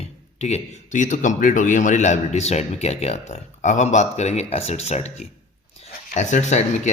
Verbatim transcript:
ठीक है। तो ये तो कंप्लीट हो गई हमारी लायबिलिटी साइड में क्या क्या आता है। अब हम बात करेंगे एसेट साइड की। एसेट साइड में क्या